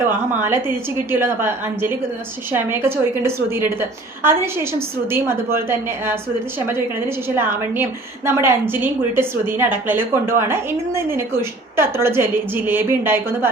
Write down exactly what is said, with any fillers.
ആ മാല തിരിച്ചു കിട്ടിയല്ലോ അപ്പം അഞ്ജലി ക്ഷമയൊക്കെ ചോദിക്കേണ്ട ശ്രുതിയുടെ അടുത്ത്. അതിനുശേഷം ശ്രുതിയും അതുപോലെ തന്നെ ശ്രുതിയുടെ ക്ഷമ ചോദിക്കുന്നതിന് ശേഷം ലാവണ്യം നമ്മുടെ അഞ്ജലിയും കൂടിയിട്ട് ശ്രുതിനെ അടുക്കളയിൽ കൊണ്ടുപോവാണ്. ഇന്ന് നിനക്ക് ഇഷ്ടം അത്രയുള്ള ജലി ജിലേബി ഉണ്ടായിക്കോന്ന്